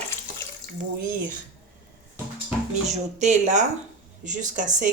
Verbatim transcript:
bouillir, mijoter là jusqu'à ce